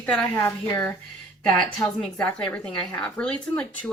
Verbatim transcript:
that I have here that tells me exactly everything I have. Really, it's in like two